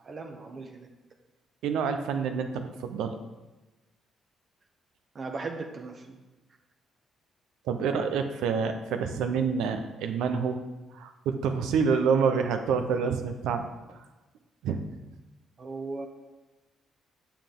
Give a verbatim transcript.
عالم معمول هناك. ايه نوع الفن اللي انت بتفضله؟ انا بحب التمثيل. طب ايه رأيك في في رسامين المانهو والتفاصيل اللي هما بيحطوها في الرسم بتاعهم؟ هو